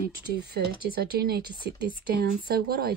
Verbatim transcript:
need to do first is I do need to sit this down. So what I